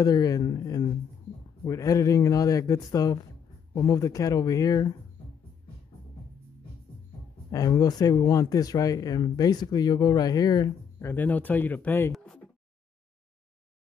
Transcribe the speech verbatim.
and and with editing and all that good stuff. We'll move the cat over here, and we'll say we want this, right? And basically you'll go right here, and then they'll tell you to pay.